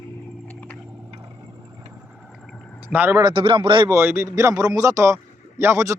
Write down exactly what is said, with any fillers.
নারু বেড়া তো বিরামপুর আইব বিরামপুর মোজা তো ইয়া পর্যন্ত